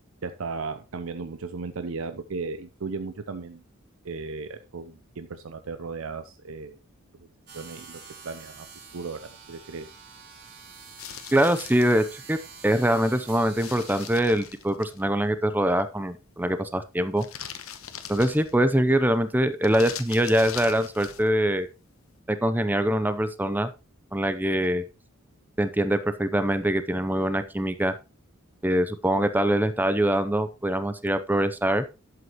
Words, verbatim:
ya está cambiando mucho su mentalidad porque influye mucho también eh, con quién persona te rodeas, eh, tus decisiones y lo que planeas a futuro, ¿verdad? ¿Qué crees? Claro, sí, de hecho que es realmente sumamente importante el tipo de persona con la que te rodeas, con, con la que pasas tiempo. Entonces sí, puede ser que realmente él haya tenido ya esa gran suerte de, de congeniar con una persona con la que se entiende perfectamente, que tienen muy buena química, que supongo que tal vez le está ayudando, podríamos decir, a progresar